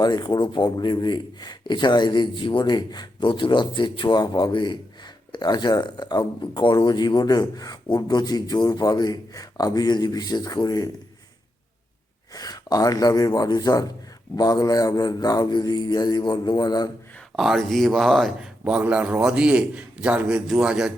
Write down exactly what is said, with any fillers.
মানে কোনো প্রবলেম নেই। এছাড়া এদের জীবনে নতুনত্বের ছোঁয়া পাবে। আচ্ছা, কর্মজীবনে উন্নতির জোর পাবে। আমি যদি বিশেষ করে আর নামের মানুষ হন, বাংলায় আপনার নাম যদি ইংরাজি বর্ণমালার আর দিয়ে বা হয়, বাংলার র দিয়ে জানবেন দু হাজার